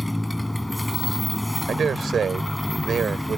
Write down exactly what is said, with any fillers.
I dare say they are